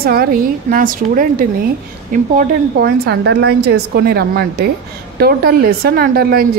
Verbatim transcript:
sorry నా స్టూడెంట్ని important points underline చేసుకొని రమ్మంటే టోటల్ లెసన్ అండర్లైన్